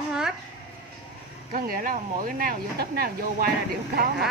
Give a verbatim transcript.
hết, có nghĩa là mỗi cái nào YouTube nào vô quay là đều có.